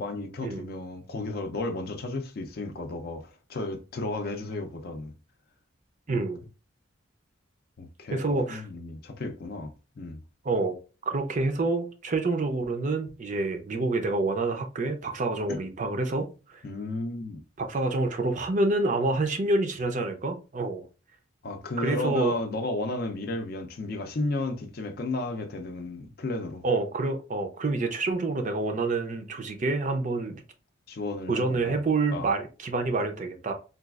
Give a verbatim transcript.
많이 익혀두면 거기서 널 먼저 찾을 수도 있으니까 너가 저 들어가게 해주세요보다는. 음. 그래서 이미 잡혀 있구나. 음. 어, 그렇게 해서 최종적으로는 이제 미국에 내가 원하는 학교에 박사과정으로 입학을 해서 음. 박사과정을 졸업하면은 아마 한 십 년이 지나지 않을까? 어. 아, 그래서 그러면 너가 원하는 미래를 위한 준비가 십 년 뒤쯤에 끝나게 되는 플랜으로 어, 그럼 어, 그럼 이제 최종적으로 내가 원하는 조직에 한번 지원을 도전을 해볼 아, 말, 기반이 마련되겠다.